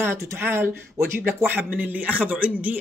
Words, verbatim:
وتعال واجيب لك واحد من اللي اخذوا عندي